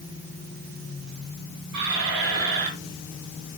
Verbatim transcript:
(no speech)